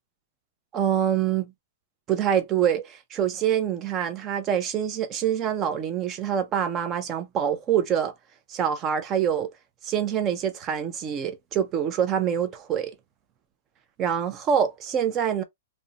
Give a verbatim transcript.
嗯，不太对。首先你看他在深仙深山老林里，是他的爸爸妈妈想保护着小孩儿，他有先天的一些残疾，就比如说他没有腿。然后现在呢？